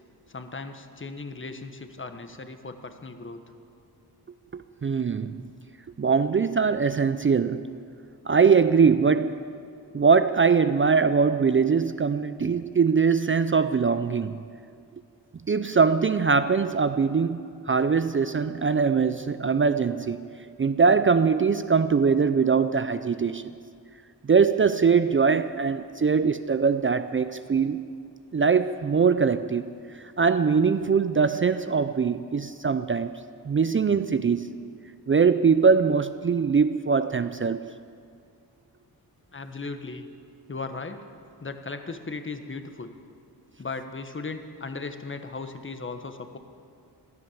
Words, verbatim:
Sometimes changing relationships are necessary for personal growth. Hmm. Boundaries are essential. I agree, but what I admire about villages communities in their sense of belonging. If something happens, a wedding, harvest season, an emer- emergency, entire communities come together without the hesitations. There's the shared joy and shared struggle that makes feel life more collective and meaningful. The sense of we is sometimes missing in cities where people mostly live for themselves. Absolutely, you are right. That collective spirit is beautiful, but we shouldn't underestimate how cities also support.